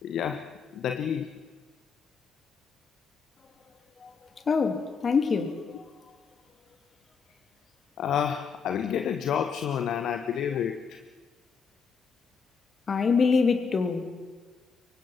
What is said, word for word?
Yeah, the tea. Oh, thank you. Uh, I will get a job soon and I believe it. I believe it too.